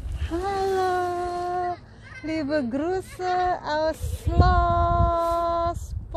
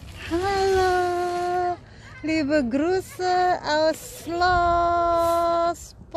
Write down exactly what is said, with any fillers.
Hallo, liebe Grüße aus Schloss